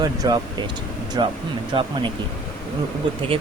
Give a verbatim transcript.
Drop test. Drop drop মানে কি, উপর থেকে